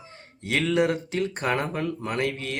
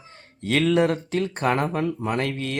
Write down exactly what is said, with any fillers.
இல்லறத்தில் கணவன் மனைவியை